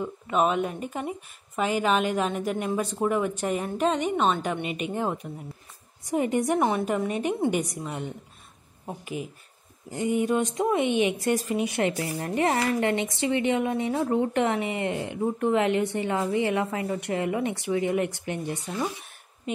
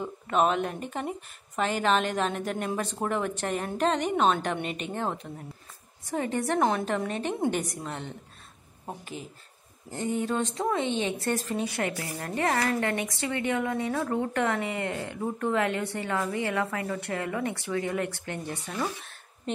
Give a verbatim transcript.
రావాలండి, కానీ ఫైవ్ రాలేదు, అనదర్ నెంబర్స్ కూడా వచ్చాయి అంటే అది నాన్ టర్మినేటింగే అవుతుందండి. So it is a non terminating decimal. Okay, ఈరోజుతో ఈ ఎక్సైజ్ ఫినిష్ అయిపోయిందండి. అండ్ నెక్స్ట్ వీడియోలో నేను రూట్ అనే రూట్ టూ వాల్యూస్ ఇలా అవి ఎలా ఫైండ్ అవుట్ చేయాలో నెక్స్ట్ వీడియోలో ఎక్స్ప్లెయిన్ చేస్తాను.